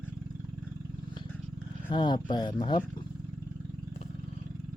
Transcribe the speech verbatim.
ห้าแปดนะครับ